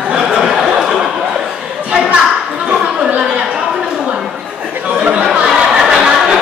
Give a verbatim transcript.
ใช่ปะ